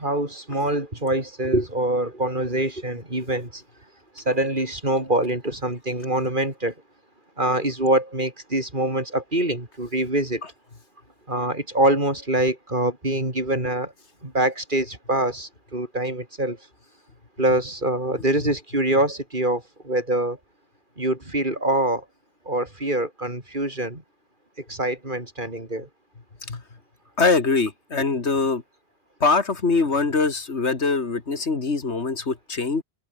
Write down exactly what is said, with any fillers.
how small choices or conversation events suddenly snowball into something monumental uh, is what makes these moments appealing to revisit. Uh, it's almost like uh, being given a backstage pass to time itself. Plus, uh, there is this curiosity of whether you'd feel awe or fear, confusion, excitement standing there. I agree, and the part of me wonders whether witnessing these moments would change.